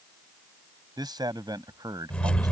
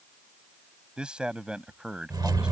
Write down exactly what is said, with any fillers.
This sad event occurred almost